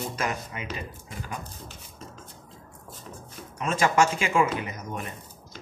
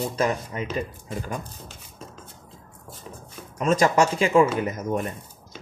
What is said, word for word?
മൂത്ത ആയിട്ട് എടുക്കണം. നമ്മൾ ചപ്പാത്തിക്കൊക്കെ കുഴക്കില്ലേ അതുപോലെ.